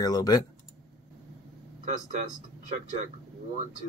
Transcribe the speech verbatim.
a little bit. Test, test, check, check, one, two.